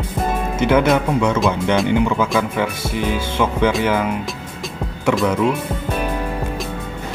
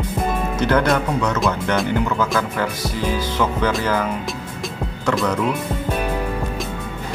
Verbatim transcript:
Tidak ada pembaruan dan ini merupakan versi software yang terbaru.